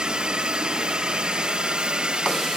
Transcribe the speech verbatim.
(no speech)